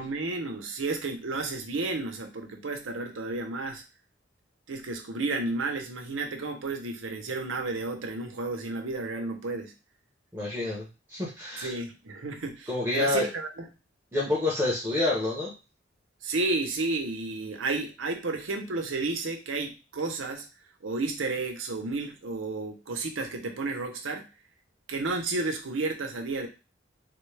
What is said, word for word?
Menos, si es que lo haces bien, o sea, porque puedes tardar todavía más. Tienes que descubrir animales. Imagínate cómo puedes diferenciar un ave de otra en un juego si en la vida real no puedes. Imagínate. Sí. Como que ya, sí, ya un poco hasta de estudiarlo, ¿no? Sí, sí. Y hay, hay, por ejemplo, se dice que hay cosas o easter eggs o, mil, o cositas que te pone Rockstar que no han sido descubiertas a día